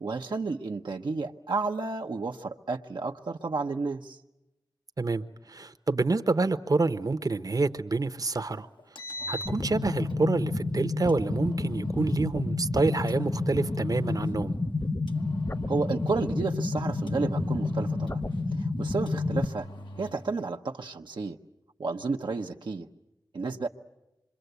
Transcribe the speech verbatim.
وهيخلّي الإنتاجية أعلى ويوفّر أكل أكتر طبعًا للناس. تمام. طب بالنسبة بقى للقرى اللي ممكن إن هي تتبني في الصحراء، هتكون شبه القرى اللي في الدلتا ولا ممكن يكون ليهم ستايل حياة مختلف تماما عنهم؟ هو القرى الجديدة في الصحرا في الغالب هتكون مختلفة طبعًا، والسبب في اختلافها هي تعتمد على الطاقة الشمسية وأنظمة ري ذكية. الناس بقى